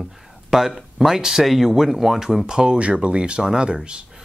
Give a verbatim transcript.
but might say you wouldn't want to impose your beliefs on others.